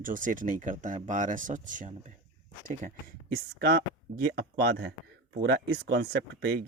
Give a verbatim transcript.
जो सेट नहीं करता है, बारह सौ छियानवे। ठीक है, इसका ये अपवाद है, पूरा इस कॉन्सेप्ट पे